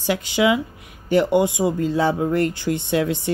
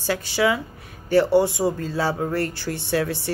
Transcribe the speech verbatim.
section. There also be laboratory services